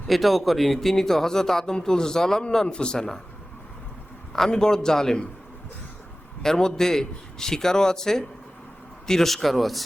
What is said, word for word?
এটাও করিনি। তিনি তো হযরত আদম তো যালামনা আনফুসানা, আমি বড় জালেম। এর মধ্যে স্বীকারও আছে, তিরস্কারও আছে।